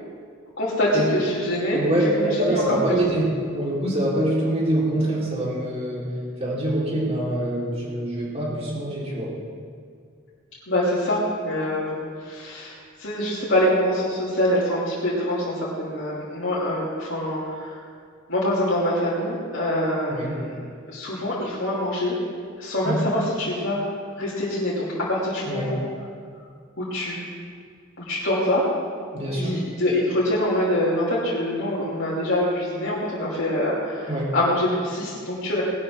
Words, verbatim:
Constater que je suis gêné, Ouais, mais ouais, gêner ça va encore pas plus. m'aider. Pour le coup, ça va pas du tout m'aider. Au contraire, ça va me faire dire: «OK, ben, heu, je je vais pas plus manger», tu vois? Bah, c'est ça, mais heu, bon, c'est je sais pas, les conventions sociales, elles sont un petit peu étranges dans certaines, heu, moi, heu, enfin, moi, par exemple, dans ma famille, Ouais. hem, souvent, ils font à manger sans même Mmh mh. savoir si tu vas rester dîner. Donc à partir du Ouais. moment où tu où tu t'en vas, Bien sûr. ils te ils te retiennent en mode, heu: «Mais en fait, tu nous, on a déjà cuisiné, en fait, on a fait, heu, Ouais. à manger pour six, donc tu restes».